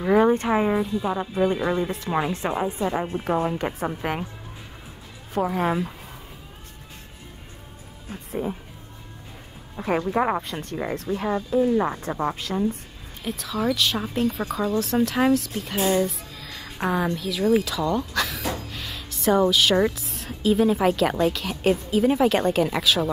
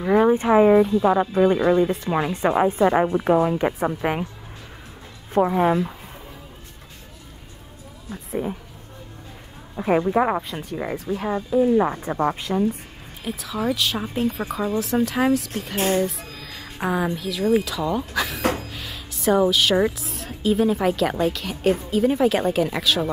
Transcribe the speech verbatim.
really tired. He got up really early this morning, so I said I would go and get something for him. Let's see. Okay, we got options, you guys. We have a lot of options. It's hard shopping for Carlos sometimes because um, he's really tall. So shirts, even if I get like if even if I get like an extra large